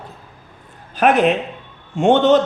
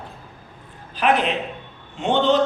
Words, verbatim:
ಹಾಗೆ ಮೋದೋ